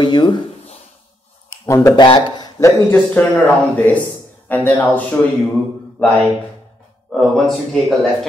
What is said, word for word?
you on the back. Let me just turn around this and then I'll show you like uh, once you take a left